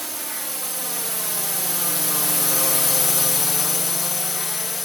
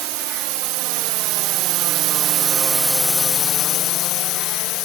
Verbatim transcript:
(no speech)